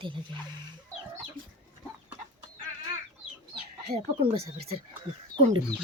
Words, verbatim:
त्याला द्या पकडून बसा बरं सर कोंबडी